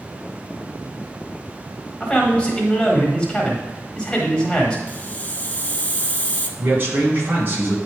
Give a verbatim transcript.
I found him sitting alone in his cabin, his head in his hands. We had strange fancies of